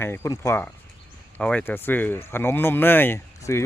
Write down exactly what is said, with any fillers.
ให้คุณพ่อเอาไว้จะซื้อขนมนมเนยซื้อ